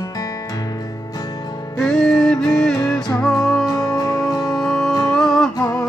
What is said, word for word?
in his arms.